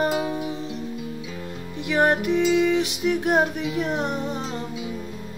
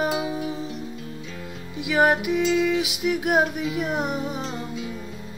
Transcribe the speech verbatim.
γιατί στην καρδιά μου